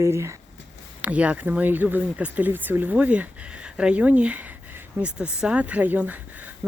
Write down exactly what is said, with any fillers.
Як на мої улюблені Кастелівці у Львові, районі, місто Сад, район